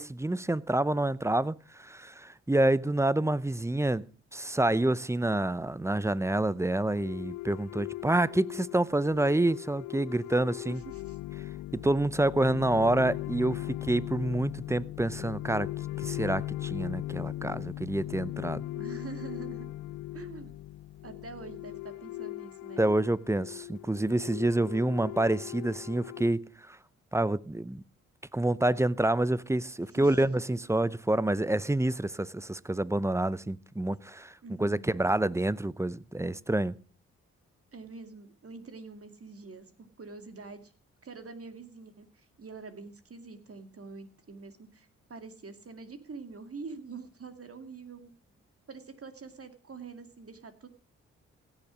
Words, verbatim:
decidindo se entrava ou não entrava. E aí, do nada, uma vizinha saiu assim na, na janela dela e perguntou, tipo, ah, o que, que vocês estão fazendo aí? Sei lá o que, gritando assim. E todo mundo saiu correndo na hora e eu fiquei por muito tempo pensando, cara, o que, que será que tinha naquela casa? Eu queria ter entrado. Até hoje deve estar pensando nisso, né? Até hoje eu penso. Inclusive, esses dias eu vi uma parecida assim, eu fiquei, pá, eu vou... fiquei com vontade de entrar, mas eu fiquei, eu fiquei olhando assim só de fora. Mas é sinistro essas, essas coisas abandonadas, assim, um monte- com coisa quebrada dentro, coisa, é estranho. É mesmo, eu entrei em uma esses dias, por curiosidade, porque era da minha vizinha, e ela era bem esquisita, então eu entrei mesmo, parecia cena de crime, horrível, a casa era horrível, parecia que ela tinha saído correndo, assim, deixado tudo